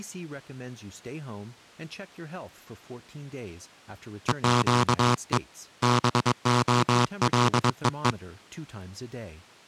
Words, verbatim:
C D C recommends you stay home and check your health for fourteen days after returning to the United States. Check your temperature with a thermometer two times a day.